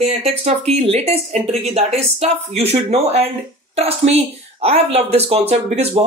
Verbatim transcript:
TextStuff की latest entry की, that is stuff you should know, and trust me, I have loved this concept because